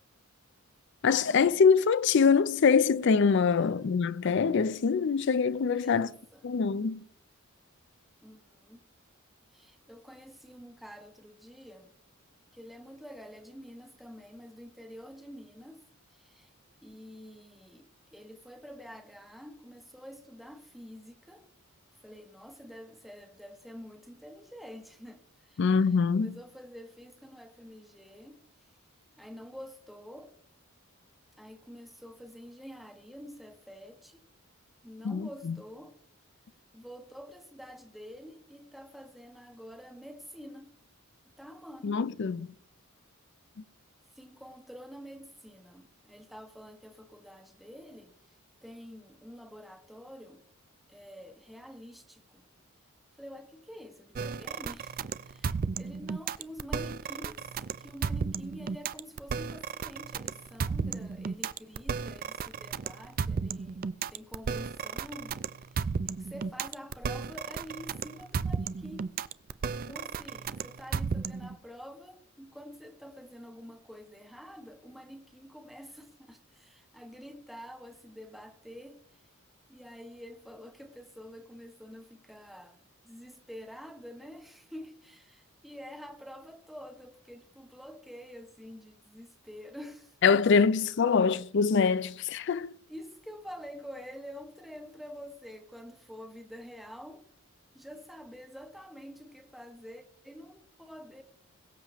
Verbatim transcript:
Acho, é ensino infantil, eu não sei se tem uma matéria assim, não cheguei a conversar disso, não. Uhum. Eu conheci um cara outro dia, que ele é muito legal, ele é de Minas também, mas do interior de Minas. E ele foi para B H, começou a estudar física. Falei, nossa, deve ser, deve ser muito inteligente, né? Uhum. Começou a fazer física no F M G, aí não gostou, aí começou a fazer engenharia no Cefet, não Uhum. gostou, voltou para a cidade dele e está fazendo agora medicina. Tá amando. Nossa. Se encontrou na medicina. Ele estava falando que a faculdade dele tem um laboratório é, realístico. Falei, ué, o que, que é isso? Videogame? Ele não, tem uns manequins que o manequim ele é como se fosse um paciente. Ele sangra, ele grita, ele se debate, ele tem convulsão. E que você faz a prova ali em cima do manequim. Então, assim, você tá ali fazendo a prova, e quando você tá fazendo alguma coisa errada, o manequim começa a gritar ou a se debater. E aí ele falou que a pessoa vai começando a ficar desesperada, né? E erra a prova toda, porque, tipo, bloqueia, assim, de desespero. É o treino psicológico dos médicos. Isso que eu falei com ele é um treino para você, quando for vida real, já saber exatamente o que fazer e não poder